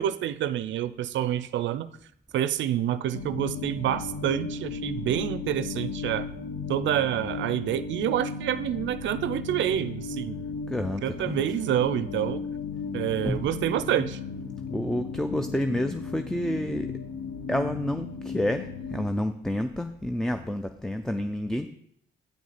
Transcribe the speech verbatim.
gostei também, eu pessoalmente falando, foi assim, uma coisa que eu gostei bastante, achei bem interessante a, toda a ideia, e eu acho que a menina canta muito bem, assim, canta, canta bemzão, então é, eu gostei bastante. O, o que eu gostei mesmo foi que ela não quer, ela não tenta, e nem a banda tenta, nem ninguém